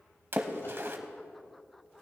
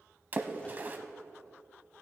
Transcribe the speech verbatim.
(no speech)